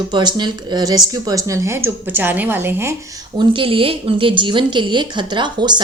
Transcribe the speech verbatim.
Personal rescue personal हैं जो बचाने वाले हैं उनके लिए, उनके जीवन के लिए खतरा हो सकता है।